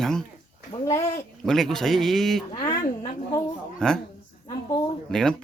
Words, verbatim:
ยังเบิ่งเลขเบิ่งเลขกูใส่อีกนั่นน้ำปูฮะน้ำปูเลขน้ำ